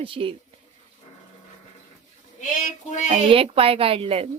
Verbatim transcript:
एक पाय काढले